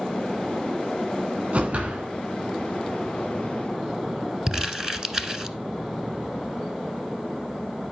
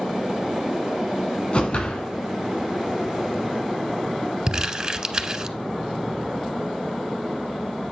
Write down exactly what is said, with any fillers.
(no speech)